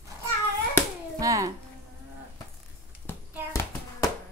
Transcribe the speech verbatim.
হ্যাঁ